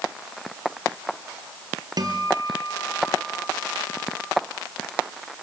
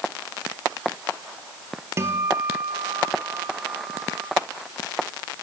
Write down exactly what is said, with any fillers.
(no speech)